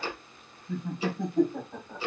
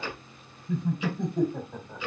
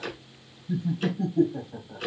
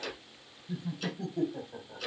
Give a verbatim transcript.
(no speech)